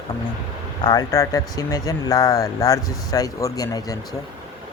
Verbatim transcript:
અને આ અલ્ટ્રાટેક ઇમેજ છે ને લા લાર્જ સાઇઝ ઓર્ગેનાઇઝર છે.